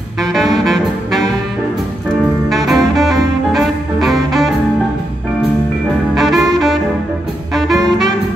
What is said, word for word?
(no speech)